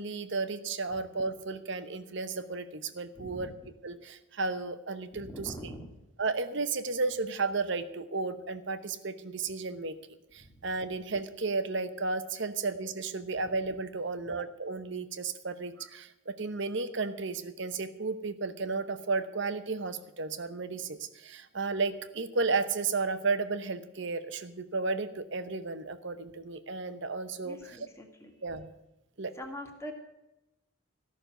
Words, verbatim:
Only the rich or powerful can influence the politics, while poor people have a little to say. Uh, every citizen should have the right to vote and participate in decision making. And in healthcare, like uh, health services should be available to all, not only just for rich. But in many countries, we can say poor people cannot afford quality hospitals or medicines. Uh, like equal access or affordable healthcare should be provided to everyone, according to me. And also, Yes, exactly. yeah. Like, Some of the